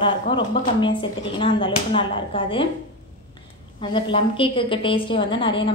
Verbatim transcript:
இருக்கும். ரொம்ப கம்மியாக சேர்த்துட்டிங்கன்னா அந்த அளவுக்கு நல்லா இருக்காது. அந்த ப்ளம் கேக்குக்கு டேஸ்ட்டே வந்து நிறைய